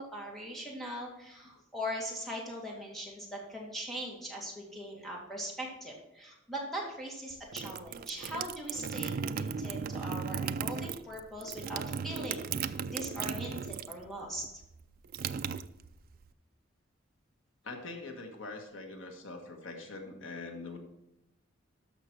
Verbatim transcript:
uh, relational, or societal dimensions that can change as we gain a perspective. But that raises a challenge. How do we stay committed to our evolving purpose without feeling disoriented or lost? I think it requires regular self reflection and no-